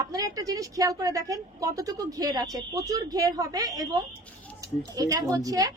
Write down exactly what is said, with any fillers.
আপনারা একটা জিনিস খেয়াল করে দেখেন কতটুকু ঘের আছে, প্রচুর ঘের হবে এবং এটা হচ্ছে